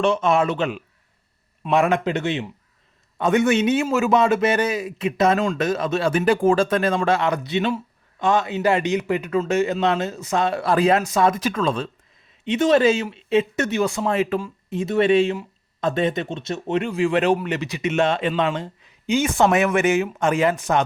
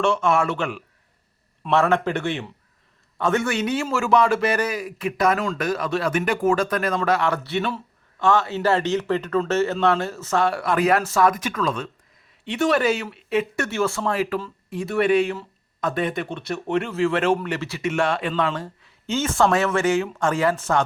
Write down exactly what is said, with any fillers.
ആളുകൾ മരണപ്പെടുകയും അതിൽ നിന്ന് ഇനിയും ഒരുപാട് പേരെ കിട്ടാനുമുണ്ട്. അത് അതിൻ്റെ കൂടെ തന്നെ നമ്മുടെ അർജുനും ആ ഇതിൻ്റെ അടിയിൽ പെട്ടിട്ടുണ്ട് എന്നാണ് സാ അറിയാൻ സാധിച്ചിട്ടുള്ളത്. ഇതുവരെയും എട്ട് ദിവസമായിട്ടും ഇതുവരെയും അദ്ദേഹത്തെക്കുറിച്ച് ഒരു വിവരവും ലഭിച്ചിട്ടില്ല എന്നാണ് ഈ സമയം വരെയും അറിയാൻ സാധിച്ചത്.